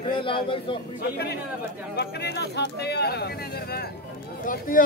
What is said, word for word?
ਬੱਕਰੇ ਦਾ ਸੱਤ ਹਜ਼ਾਰ